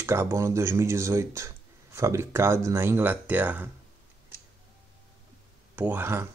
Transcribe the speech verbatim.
Carbono dois mil e dezoito, fabricado na Inglaterra. Porra,